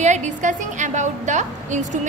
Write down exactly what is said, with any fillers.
We are discussing about the instrument